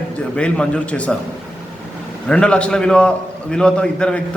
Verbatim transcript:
Bail మంజూరు చేశారు. రెండు లక్షల విలువ విలువతో ఇద్దరు వ్యక్తులు